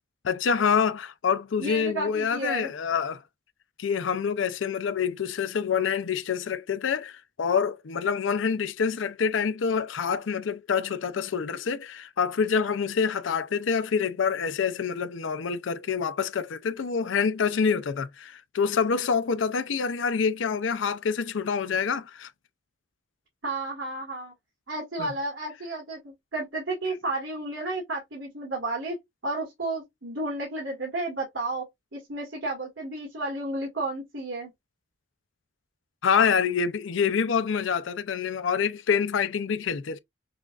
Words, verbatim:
अच्छा हाँ। और तुझे ये भी वो काफी याद किया है है। अ, कि हम लोग ऐसे मतलब एक दूसरे से वन हैंड डिस्टेंस रखते थे। और मतलब वन हैंड डिस्टेंस रखते टाइम तो हाथ मतलब टच होता था शोल्डर से। और फिर जब हम उसे हटाते थे या फिर एक बार ऐसे ऐसे मतलब नॉर्मल करके वापस करते थे तो वो हैंड टच नहीं होता था। तो सब लोग शॉक होता था कि यार यार ये क्या हो गया, हाथ कैसे छोटा हो जाएगा। हाँ हाँ हाँ, ऐसे वाला ऐसे ही करते करते थे कि सारी उंगलियां ना एक हाथ के बीच में दबा ली और उसको ढूंढने के लिए देते थे, बताओ इसमें से क्या बोलते हैं, बीच वाली उंगली कौन सी है। हाँ यार, ये भी ये भी बहुत मजा आता था करने में। और एक पेन फाइटिंग भी खेलते थे।